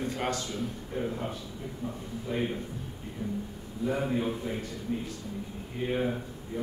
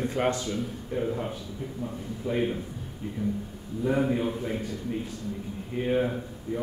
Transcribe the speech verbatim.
In the classroom, here are the harps, you can pick them up, you can play them, you can learn the old playing techniques, and you can hear the